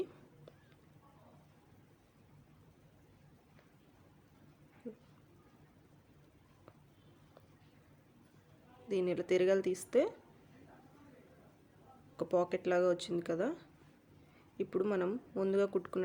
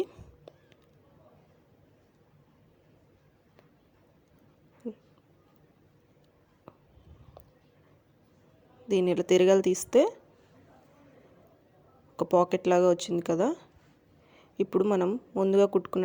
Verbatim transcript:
దీన్ని ఇలా తిరగలు తీస్తే ఒక పాకెట్ లాగా వచ్చింది కదా. ఇప్పుడు మనం ముందుగా కుట్టుకున్న